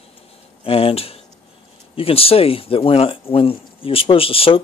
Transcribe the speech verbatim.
And you can see that when I, when you're supposed to soak